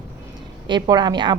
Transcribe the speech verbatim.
এরপর আমি